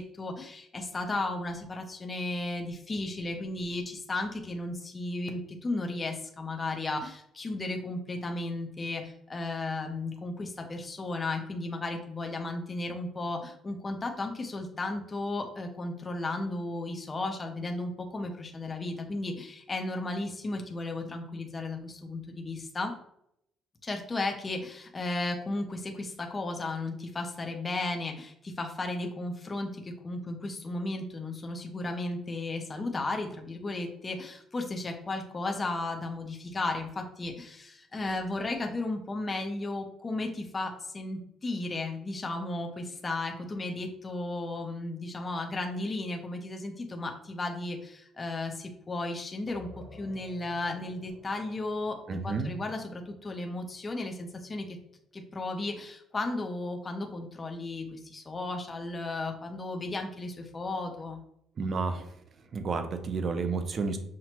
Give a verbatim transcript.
detto è stata una separazione difficile, quindi ci sta anche che non si che tu non riesca magari a chiudere completamente, ehm, con questa persona e quindi magari tu voglia mantenere un po' un contatto anche soltanto, ehm, controllando i social, vedendo un po' come procede la vita. Quindi è normalissimo e ti volevo tranquillizzare da questo punto di vista. Certo è che, ehm, comunque se questa cosa non ti fa stare bene, ti fa fare dei confronti che comunque in questo momento non sono sicuramente "salutari", tra virgolette, forse c'è qualcosa da modificare. Infatti, ehm, vorrei capire un po' meglio come ti fa sentire, diciamo, questa ecco, tu mi hai detto, mhmm, diciamo a grandi linee come ti sei sentito, ma ti va di ehm, se puoi scendere un po' più nel nel dettaglio per quanto Mh-mh. riguarda soprattutto le emozioni e le sensazioni che t che provi quando quando controlli questi social, quando vedi anche le sue foto. Ma guarda, ti dirò le emozioni s